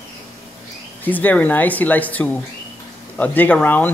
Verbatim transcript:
He's very nice. He likes to uh, dig around